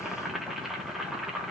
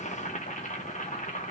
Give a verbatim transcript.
(no speech)